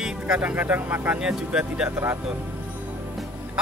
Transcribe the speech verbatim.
Kadang-kadang makannya juga tidak teratur.